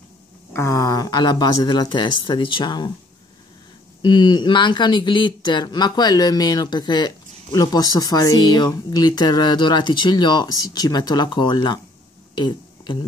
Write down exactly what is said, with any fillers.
a, alla base della testa, diciamo. Mm, mancano i glitter, ma quello è meno perché lo posso fare sì. io. Glitter dorati ce li ho, ci metto la colla e, e